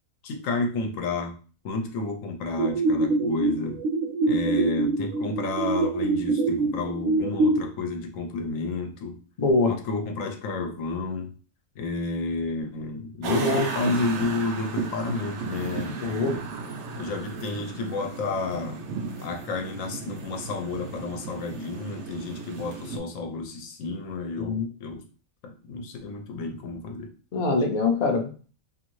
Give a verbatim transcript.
que carne comprar, quanto que eu vou comprar de cada coisa. É, eu tenho que comprar, além disso, tem que comprar alguma outra coisa de complemento, quanto Boa. que eu vou comprar de carvão. É, e essa fase aí do, do preparamento, né? Boa. Eu já vi que tem gente que bota a carne na, com uma salmoura para dar uma salgadinha, tem gente que bota só o sal grosso em cima, eu, Uhum. eu não sei muito bem como fazer. Ah, legal, cara.